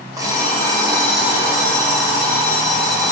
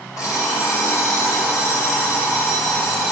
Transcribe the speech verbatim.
(no speech)